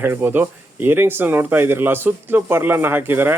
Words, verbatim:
ಹೇಳ್ಬೋದು. ಇಯರಿಂಗ್ಸ್ ನೋಡ್ತಾ ಇದ್ದೀರಲ್ಲ, ಸುತ್ತಲೂ ಪರ್ಲನ್ನು ಹಾಕಿದ್ದಾರೆ.